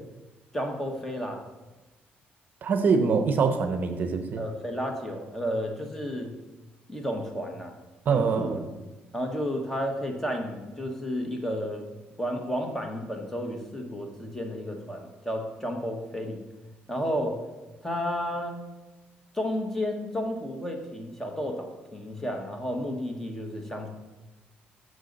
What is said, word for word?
Jumbo Fella， 它是某一艘船的名字是不是？呃 ，Fellatio， 呃，就是一种船呐、啊。嗯嗯。然后就它可以载你，就是一个往往返于本州与四国之间的一个船，叫 Jumbo Ferry。然后它中间中途会停小豆岛停一下，然后目的地就是香船。